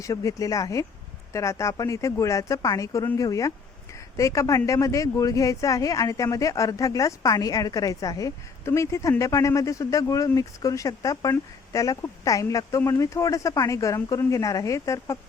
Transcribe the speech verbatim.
हिशोब घेतलेला आहे। तर आता आपण इथे गुळाचं पाणी करून घेऊया। तर एका भांड्यामध्ये गुळ घ्यायचा आहे आणि त्यामध्ये अर्धा ग्लास पाणी ॲड करायचं आहे। तुम्ही इथे थंड पाण्यामध्ये सुद्धा गुळ मिक्स करू शकता, पण त्याला खूप टाइम लागतो म्हणून मी थोडंसं पाणी गरम करून घेणार आहे। तर फक्त